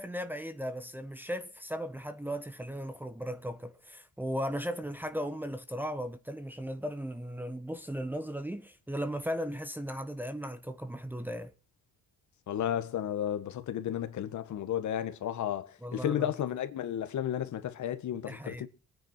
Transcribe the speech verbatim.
ان هي بعيدة، بس مش شايف سبب لحد دلوقتي يخلينا نخرج بره الكوكب. وانا شايف ان الحاجة ام الاختراع، وبالتالي مش هنقدر ن- نبص للنظرة دي غير لما فعلا نحس ان عدد ايامنا على الكوكب محدودة يعني. والله يا اسطى انا اتبسطت جدا ان انا اتكلمت معاك في الموضوع ده، يعني بصراحه والله الفيلم ده انا اصلا من اكمل الافلام اللي انا سمعتها في حياتي، وانت دي حقيقة. فكرتني